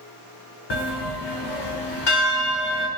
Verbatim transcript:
(no speech)